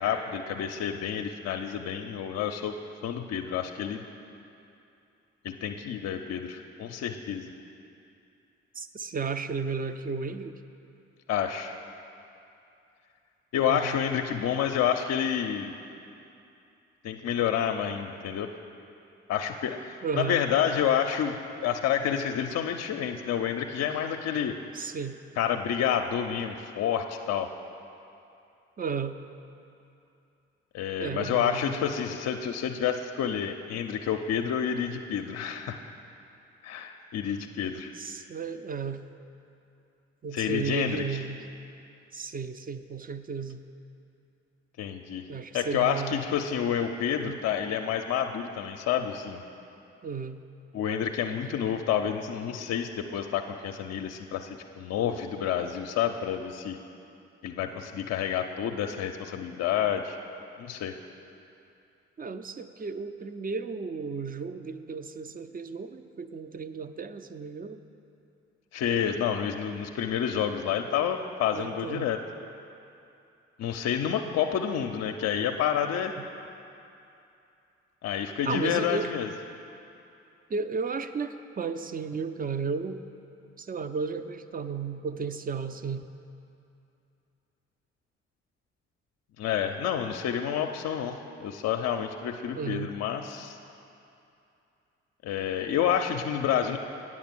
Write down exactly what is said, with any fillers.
rápido, ele cabeceia bem, ele finaliza bem. Eu, eu sou fã do Pedro. Eu acho que ele, ele tem que ir, velho, Pedro. Com certeza. Você acha ele melhor que o Endrick? Acho. Eu acho o Endrick bom, mas eu acho que ele tem que melhorar ainda, entendeu? Acho, Pe- Na Aham, verdade, eu acho as características dele são meio diferentes, né? O Endrick já é mais aquele sim. cara brigador mesmo, forte e tal. Aham, É, mas eu é, acho, tipo assim, se eu, se eu tivesse que escolher Endrick ou Pedro, eu iria de Pedro. Iria de Pedro. é, é, Você você iria de iria de Endrick? Endrick. Sim, sim, com certeza. Entendi. Eu acho que É porque eu acho que, seria. tipo assim, o, o Pedro, tá, ele é mais maduro também, sabe? Assim, Uhum, o Endrick é muito novo, talvez, não, não sei se depositar confiança nele, assim, pra ser, tipo, nove do Brasil, sabe? Pra ver se ele vai conseguir carregar toda essa responsabilidade. Não sei. ah, eu não sei, porque o primeiro jogo dele pela seleção ele fez gol, né? Foi contra a Inglaterra, se não me engano. Fez, não, nos, nos primeiros jogos lá ele tava fazendo gol Então, direto. Não sei numa Copa do Mundo, né? Que aí a parada é. Aí fica ah, de mas eu, verdade eu, mesmo. eu, eu acho que ele é capaz, sim, viu, cara? Eu, sei lá, gosto de acreditar no potencial, assim. É, não, não seria uma má opção, não. Eu só realmente prefiro o Pedro, Uhum. mas é, eu acho o time do Brasil